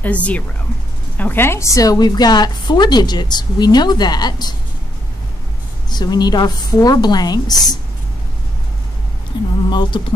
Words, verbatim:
a zero. Okay, so we've got four digits. We know that. So we need our four blanks. And we'll multiply